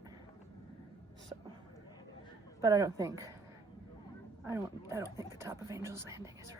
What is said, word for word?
So, but I don't think, I don't, I don't think the top of Angel's Landing is